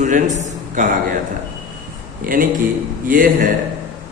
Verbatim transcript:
Students कहा गया था। यानी कि ये है